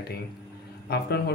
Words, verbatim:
After